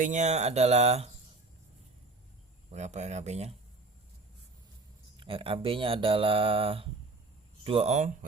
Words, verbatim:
R A B-nya adalah berapa R A B-nya? R A B-nya adalah dua ohm